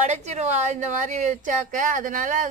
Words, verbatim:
உடைச்சிருவா இந்த மாதிரி வச்சாக்க. அதனால